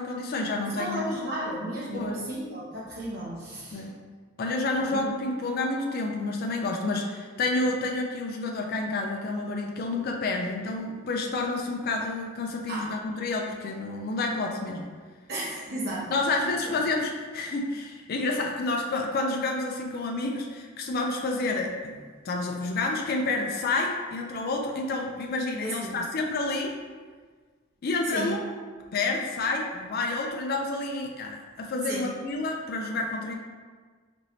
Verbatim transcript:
condições, já não tenho. Claro, mesmo Boa. impossível, está terrível. É. Olha, eu já não jogo ping-pong há muito tempo, mas também gosto. Mas tenho, tenho aqui um jogador cá em casa, que é o meu marido, que ele nunca perde. Então depois torna-se um bocado cansativo jogar contra ele, porque não, não dá hipótese mesmo. Exato. Nós às vezes fazemos. É engraçado que nós, quando jogamos assim com amigos, costumamos fazer. Estamos a jogar, quem perde sai, entra o outro. Então imagina, ele está sempre ali, e entra um, perde, sai, vai outro, e andamos ali a fazer Sim. uma fila para jogar contra ele.